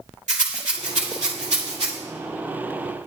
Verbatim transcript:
(no speech)